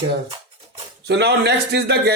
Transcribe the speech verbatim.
Yeah. So now next is the